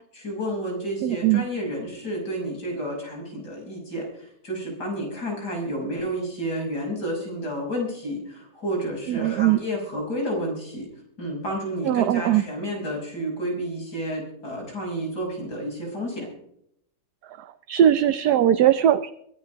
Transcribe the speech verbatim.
去问问这些嗯嗯。专业人士对你这个产品的意见，就是帮你看看有没有一些原则性的问题，或者嗯是行嗯嗯。业合规的问题，嗯，帮助你哦更加哦哦。全面地去规避一些，呃，创意作品的一些风险。是是是，我觉得说